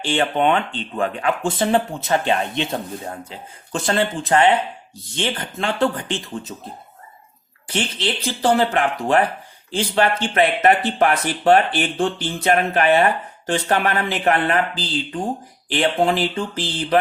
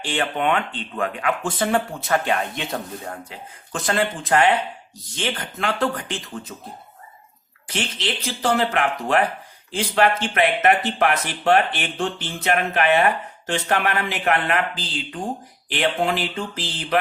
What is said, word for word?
A upon E to आ गया। अब question में पूछा क्या है ये समझो ध्यान से। क्वेश्चन में पूछा है ये घटना तो घटित हो चुकी, ठीक, एक चित्त तो हमें प्राप्त हुआ है, इस बात की प्रायिकता की पास एक पर एक दो तीन चार अंक आया है, तो इसका मान हम निकालना P E to A upon E to P E one